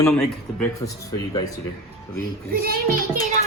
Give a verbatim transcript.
I'm gonna make the breakfast for you guys today. We, Could I make it